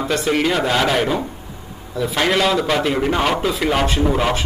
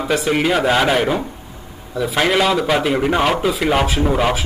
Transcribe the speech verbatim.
மற்ற செல்லையும் அது ஆட் ஆகிடும். அது ஃபைனலாக வந்து பார்த்தீங்க அப்படின்னா ஆட்டோ ஃபில் ஆப்ஷன் ஒரு ஆப்ஷன்